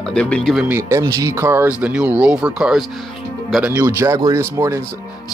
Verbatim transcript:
They've been giving me M G cars, the new Rover cars. Got a new Jaguar this morning.